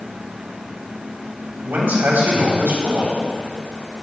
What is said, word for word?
Whence has he all this wealth?